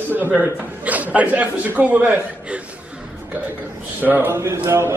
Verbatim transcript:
Hij is even een seconde weg. Kijken, zo.